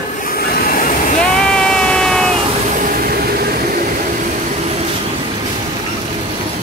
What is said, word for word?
(no speech)